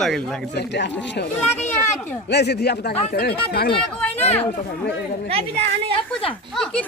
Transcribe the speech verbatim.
लागल लाग छै लागे यहाँ छै नै से धिया पुता करते रे भाग ले रवि दा आने अपू जा टिकट